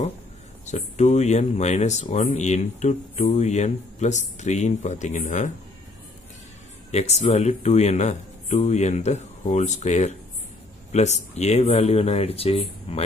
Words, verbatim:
So two n minus one into two n plus three in pathina x value two n two n the whole square plus a value என்ன ஆயிடுச்சு